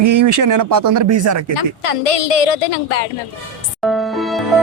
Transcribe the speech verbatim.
ಈ ವಿಷಯ ನೆನಪಾತಂದ್ರೆ ಬೇಜಾರಾಕೈತಿ. ತಂದೆ ಇಲ್ಲದೆ ಇರೋದೇ ನಂಗೆ ಬ್ಯಾಡ್ ಮೆಮೊರಿ.